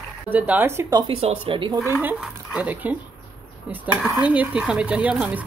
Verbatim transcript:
मज़ेदार सी toffee sauce ready हो गई है। ये देखें, इस तरह इतनी ही थिक हमें चाहिए। अब हम